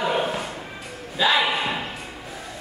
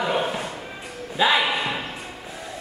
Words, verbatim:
Dai!